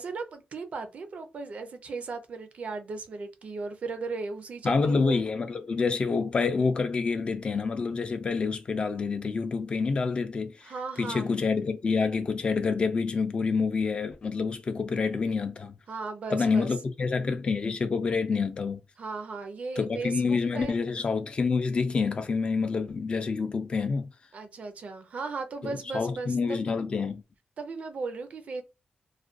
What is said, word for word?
ऐसे ना क्लिप आती है प्रॉपर, ऐसे छह सात मिनट की, आठ दस मिनट की, और फिर अगर उसी हाँ चक्कर मतलब में वही वो। है, मतलब जैसे वो पाए वो करके गिर देते हैं ना, मतलब जैसे पहले उस पे डाल देते थे, यूट्यूब पे ही नहीं डाल देते, हाँ पीछे हाँ कुछ ऐड कर दिया, आगे कुछ ऐड कर दिया, बीच में पूरी मूवी है, मतलब उस पे कॉपीराइट भी नहीं आता। हाँ, पता बस नहीं, मतलब बस। कुछ ऐसा करते हैं जिससे कॉपीराइट नहीं आता वो। हाँ हाँ, ये तो काफी मूवीज फेसबुक पे। मैंने जैसे साउथ की मूवीज देखी हैं काफी, मैंने मतलब जैसे यूट्यूब पे है ना, अच्छा अच्छा, हाँ हाँ, तो तो बस बस साउथ की बस मूवीज तभी। डालते हैं। तभी मैं बोल रही हूँ कि